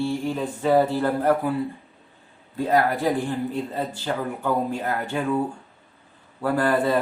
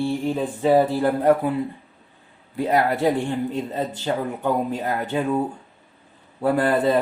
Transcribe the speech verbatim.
إلى الزاد لم أكن بأعجلهم إذ أدشع القوم أعجلوا وما ذا